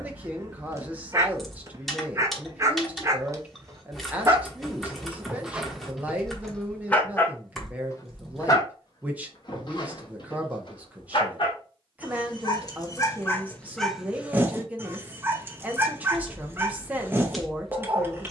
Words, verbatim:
The king causes silence to be made, and appears to Eric and asks news of his adventure. The light of the moon is nothing compared with the light which the least of the carbuncles could shed. Commandant of the kings, Sir Glenor Gilgamesh and Sir Tristram were sent for to hold